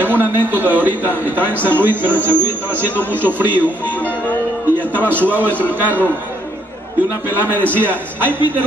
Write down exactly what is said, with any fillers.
Tengo una anécdota de ahorita. Estaba en San Luis, pero en San Luis estaba haciendo mucho frío y ya estaba sudado dentro del carro y una pelada me decía, ay, Peter,